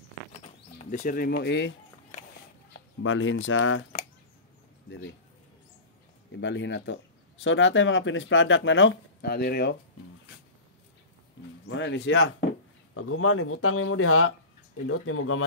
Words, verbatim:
Desir nimo i balhin sa diri. Ibalhin nato. So natin mga finished product na no. Na diri oh. Hmm. Mana ni siya. Pag human ibutang nimo diha, indot nimo gamay